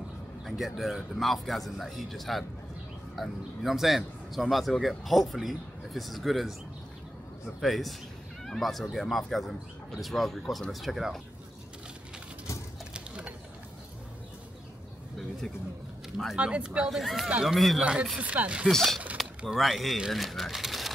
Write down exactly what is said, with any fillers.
and get the, the mouthgasm that he just had. And you know what I'm saying? So I'm about to go get, hopefully, if it's as good as the face, I'm about to go get a mouthgasm for this raspberry croissant. Let's check it out. Baby, taking my um, it's building suspense. You know what I mean? Like, it's suspense. We're right here, isn't it? Like.